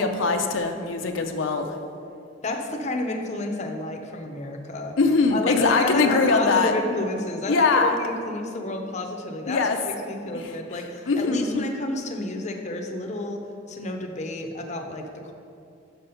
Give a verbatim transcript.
applies to music as well. That's the kind of influence I like from America. Mm-hmm. I like exactly. I can agree on that. Influences. I yeah. like it influence the world positively. That's yes. what makes me feel good. Like mm-hmm. at least when it comes to music, there's little to no debate about like the